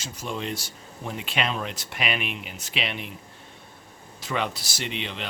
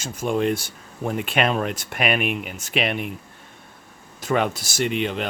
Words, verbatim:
flow is when the camera it's panning and scanning throughout the city of L A.